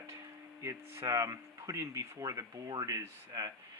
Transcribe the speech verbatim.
it's um, put in before the board is uh,